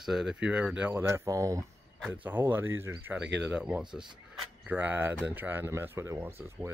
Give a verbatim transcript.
said, if you've ever dealt with that foam, it's a whole lot easier to try to get it up once it's dry than trying to mess with it once it's wet.